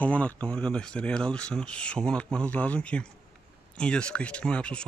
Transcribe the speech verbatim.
Soman attım arkadaşlar. Eğer alırsanız soman atmanız lazım ki iyice sıkıştırma yapsın.